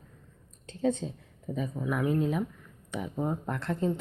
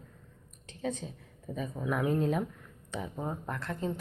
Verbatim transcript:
ঠিক আছে। তো দেখো নামিয়ে নিলাম। তারপর পাখা কিন্তু